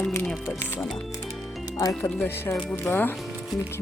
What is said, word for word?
Kombin yaparız sana. Arkadaşlar bu da Mickey